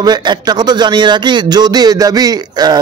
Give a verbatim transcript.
তবে একটা কথা জানিয়ে রাখি, যদি এই দাবি